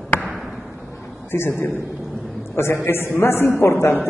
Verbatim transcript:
¿Sí se entiende? O sea, es más importante